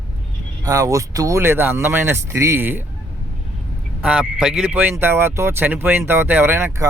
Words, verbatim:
వస్తువు లేదా అందమైన స్త్రీ పగిలిపోయిన తర్వాత చనిపోయిన తర్వాత ఎవరైనా